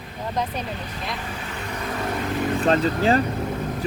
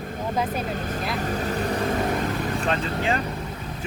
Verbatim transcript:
bahasa Indonesia. Selanjutnya